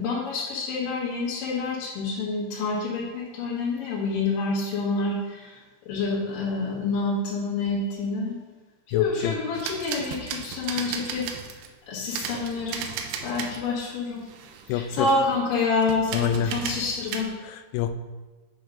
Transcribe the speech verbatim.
Bambaşka şeyler, yeni şeyler çıkmış. Hani takip etmek de önemli ya, bu yeni versiyonları e, ne yaptığını, ne ettiğini. Yok, şöyle bir bakayım yine bir iki üç sene önceki sistemlere. Belki başvururum. Yok, Sağ ol kanka ya. Sana şaşırdım. Yok.